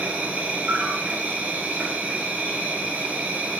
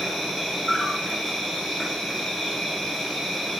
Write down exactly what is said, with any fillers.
(no speech)